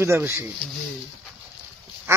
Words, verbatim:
বেশি।